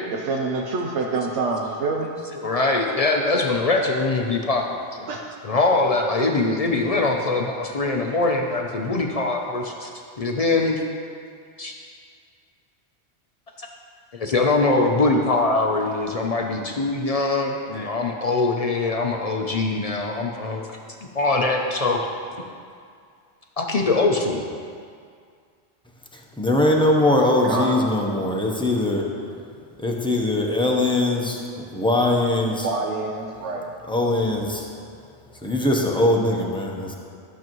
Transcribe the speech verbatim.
defending the truth at them times, you feel me? Right, yeah, that's when the ratchet rooms be popping. And all that, like, it be, it be lit on Clubhouse three in the morning after the booty call hours. You feel me? If y'all don't know what a booty call hour is, I might be too young. You know, I'm an old head, I'm an O G now, I'm from all that. So I keep it old school. There ain't no more O Gs no more. It's either it's either L Ns, Y Ns, O Ns. So you just an old nigga, man.